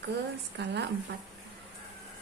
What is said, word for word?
ke skala empat.